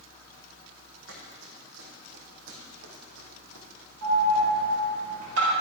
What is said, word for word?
(no speech)